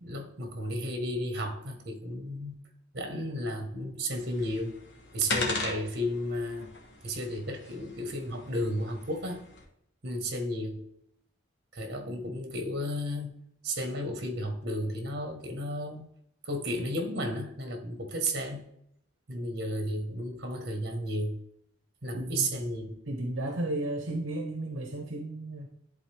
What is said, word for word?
lúc mà còn đi hay đi đi học thì cũng rảnh là cũng xem phim nhiều. Ngày xưa thì cày phim, ngày xưa thì thích kiểu, kiểu phim học đường của Hàn Quốc á nên xem nhiều. Thời đó cũng cũng kiểu xem mấy bộ phim về học đường thì nó kiểu nó câu chuyện nó giống mình á, nên là cũng, cũng thích xem. Nên bây giờ thì cũng không có thời gian nhiều, là cũng ít xem nhiều. Thì tính ra thời uh, sinh viên thì mình mới xem phim